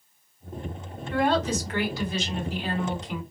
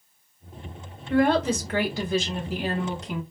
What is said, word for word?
Throughout this great division of the animal kingdom,